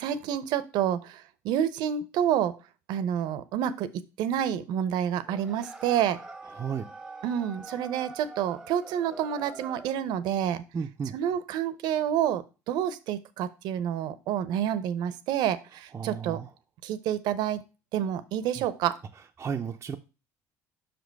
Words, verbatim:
最近ちょっと友人と、あの、うまくいってない問題がありまして、はい。うん、それでちょっと共通の友達もいるので、うんうん。その関係をどうしていくかっていうのを悩んでいまして、あちょっとあ。聞いていただいてもいいでしょうか？あ、はい、もちろん。